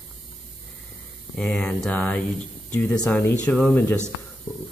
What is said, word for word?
And uh, you do this on each of them and just